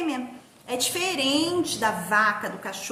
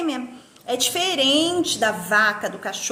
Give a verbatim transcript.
É diferente da vaca, do cachorro.